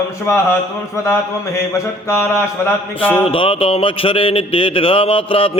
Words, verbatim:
स्वाहा त्वं स्वधा त्वं हे वषट्कारा स्वदात्मिका सुधातोमक्षरे नित्येतघा मात्रात्मिका